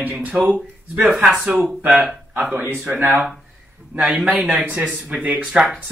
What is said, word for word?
tool. It's a bit of hassle, but I've got used to it now. Now you may notice with the extractor